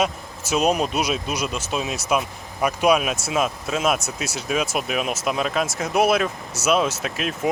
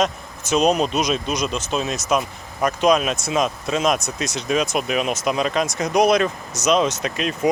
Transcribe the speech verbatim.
В цілому дуже-дуже достойний стан. Актуальна ціна тринадцять тисяч дев'ятсот дев'яносто американських доларів за ось такий Ford